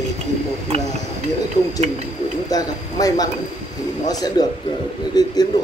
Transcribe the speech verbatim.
Thì một là những cái công trình của chúng ta gặp may mắn thì nó sẽ được cái, cái tiến độ